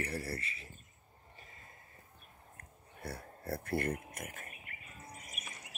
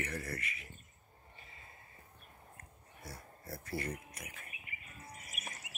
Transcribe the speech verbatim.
галяжі. Я піджив так.